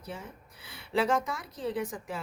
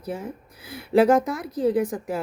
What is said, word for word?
क्या है? लगातार किए गए सत्याग्रह